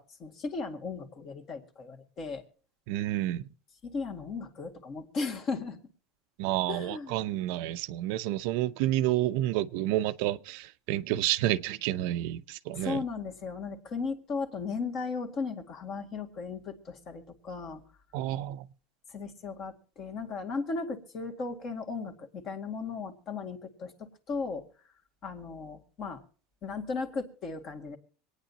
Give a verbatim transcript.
そのシリアの音楽をやりたいとか言われて、うん。シリアの音楽とか思って。まあ、わかんないですもんね。その、その国の音楽もまた勉強しないといけないですからそうね。なんですよ。なので国とあと年代をとにかく幅広くインプットしたりとかああ、する必要があって、なんかなんとなく中東系の音楽みたいなものを頭にインプットしておくと、あの、まあ、なんとなくっていう感じで